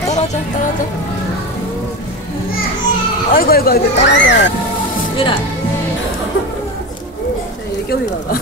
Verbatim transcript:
떨어져 떨어져. 아이고 아이고 아이고 떨어져. 유라. 애교미 봐봐.